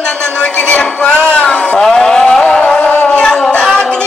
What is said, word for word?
なのきでやっぱ。